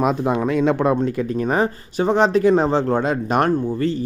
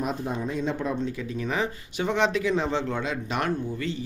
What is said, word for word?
மாற்றிட்டாங்கன்னா என்ன படம் அப்படின்னு கேட்டிங்கன்னா சிவகார்த்திகேயன் அவர்களோட டான் மூவி